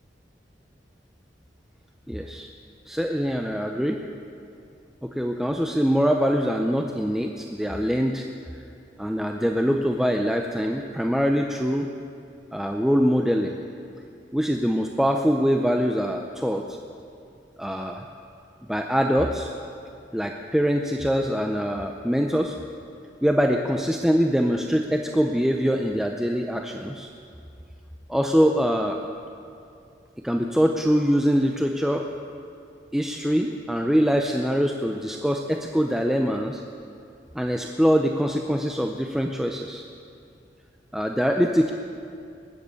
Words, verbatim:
Yes, certainly, and I agree. Okay, we can also say moral values are not innate, they are learned and are developed over a lifetime, primarily through uh, role modeling, which is the most powerful way values are taught uh, by adults like parents, teachers, and uh, mentors, whereby they consistently demonstrate ethical behavior in their daily actions. Also, uh, it can be taught through using literature, history, and real life scenarios to discuss ethical dilemmas and explore the consequences of different choices. Uh, directly teach